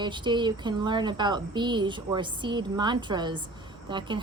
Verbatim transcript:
H D you can learn about bij or seed mantras that can